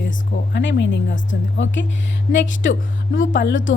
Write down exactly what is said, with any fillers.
చేసుకో అనే మీనింగ్ వస్తుంది. ఓకే, నెక్స్ట్ నువ్వు పళ్ళు